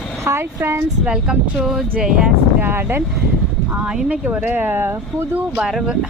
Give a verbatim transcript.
Hi friends, welcome to Jaya's garden. இன்றைக்கி ஒரு புது வரவு